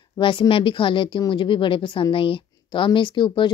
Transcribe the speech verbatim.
वैसे मैं भी खा लेती हूँ, मुझे भी बड़े पसंद है ये। तो अब मैं इसके ऊपर